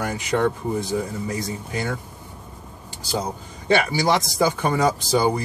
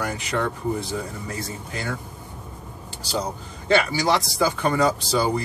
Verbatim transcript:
Ryan Sharp, who is a, an amazing painter. So, yeah, I mean, lots of stuff coming up. So we